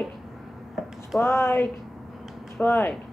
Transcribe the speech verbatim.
Spike! Spike!